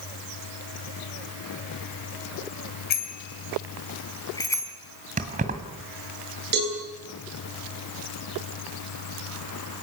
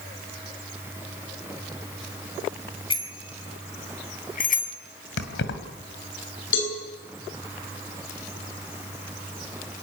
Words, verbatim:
(no speech)